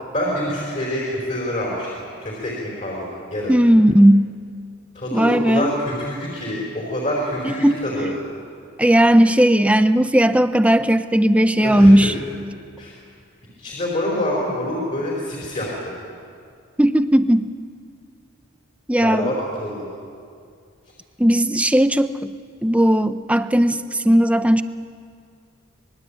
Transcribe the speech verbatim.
Ben bir buçuk T L'ye köfteler almıştım. Köfte ekmeği pardon. Yarım. Hmm. Tadı Vay o be. kadar kötüydü ki. O kadar kötüydü ki tadı. Yani şey yani bu fiyata o kadar köfte gibi şey olmuş. İçinde marul vardı. Marul böyle simsiyahtı. Ya Berbat bir tadı. biz şeyi çok bu Akdeniz kısmında zaten çok